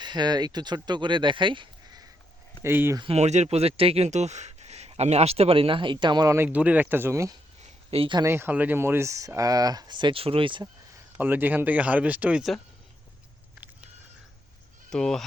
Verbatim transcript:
একটু ছোট্ট করে দেখাই, এই মরিচের প্রজেক্টটাই কিন্তু আমি আসতে পারি না, এটা আমার অনেক দূরের একটা জমি। এইখানে অলরেডি মরিচ সেট শুরু হয়েছে, অলরেডি এখান থেকে হারভেস্ট হয়েছে। তো